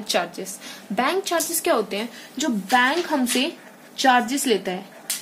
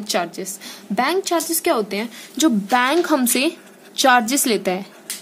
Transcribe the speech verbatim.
Charges. Bank charges क्या होते हैं? जो बैंक हमसे चार्जेस लेता है